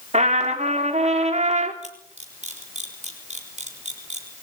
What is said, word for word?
(no speech)